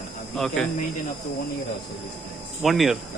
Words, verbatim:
We okay. can maintain up to one year also. This one year.